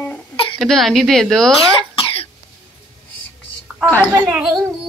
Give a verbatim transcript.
कहते नानी दे दो और बनाएंगी।